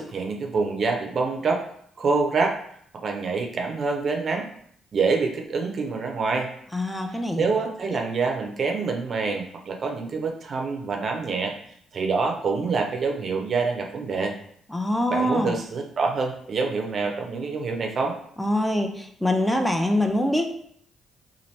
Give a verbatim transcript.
xuất hiện những cái vùng da bị bong tróc, khô ráp hoặc là nhạy cảm hơn với ánh nắng, dễ bị kích ứng khi mà ra ngoài. À, cái này Nếu á, thấy làn da mình kém mịn màng hoặc là có những cái vết thâm và nám nhẹ thì đó cũng là cái dấu hiệu da đang gặp vấn đề. Bạn muốn được Ồ! giải thích rõ hơn về dấu hiệu nào trong những cái dấu hiệu này không? Ôi, mình á bạn, mình muốn biết